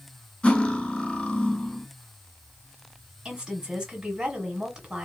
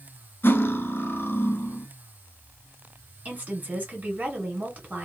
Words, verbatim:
Instances could be readily multiplied.